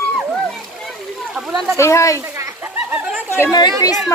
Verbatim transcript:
Say hi. Say Merry Christmas.